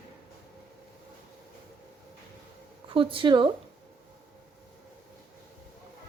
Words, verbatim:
খুচরো